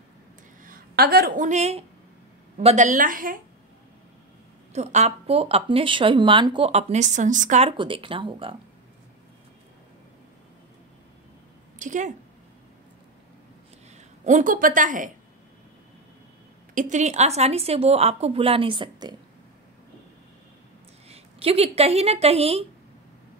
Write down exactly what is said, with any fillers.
अगर उन्हें बदलना है तो आपको अपने स्वाभिमान को, अपने संस्कार को देखना होगा। ठीक है, उनको पता है इतनी आसानी से वो आपको भुला नहीं सकते, क्योंकि कहीं ना कहीं